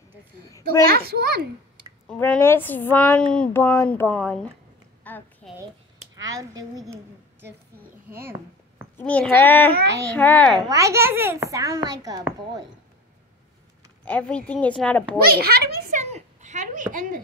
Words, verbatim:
The when, last one. When it's Ron Bon Bon. Okay. How do we defeat him? You mean her? I mean her. her. Why does it sound like a boy? Everything is not a boy. Wait, how do we send? How do we end this?